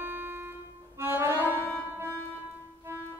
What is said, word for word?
(no speech)